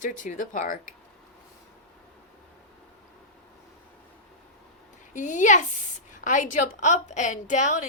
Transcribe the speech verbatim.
to the park. Yes! I jump up and down